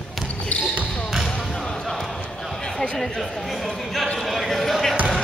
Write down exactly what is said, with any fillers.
最初のやつですかね。